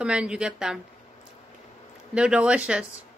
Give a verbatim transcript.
Recommend you get them. They're delicious.